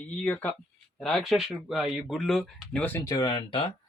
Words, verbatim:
ఈ యొక్క రాక్షసు ఈ గుడిలో నివసించేవాడంట.